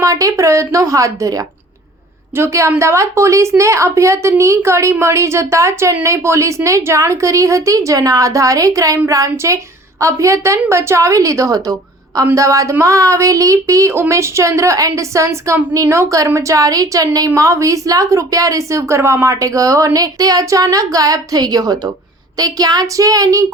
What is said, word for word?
માટે પ્રયત્નો હાથ ધર્યા. જોકે અમદાવાદ પોલીસને અભ્યર્થની કડી મળી જતા ચેન્નઈ પોલીસને જાણ કરી હતી, જેના આધારે ક્રાઇમ બ્રાન્ચે અભ્યર્થન બચાવી લીધો હતો. અમદાવાદમાં આવેલી પી ઉમેશચંદ્ર એન્ડ સન્સ કંપનીનો કર્મચારી ચેન્નઈમાં વીસ લાખ રૂપિયા રિસીવ કરવા માટે ગયો અને તે અચાનક ગાયબ થઈ ગયો હતો. તે ક્યાં છે એની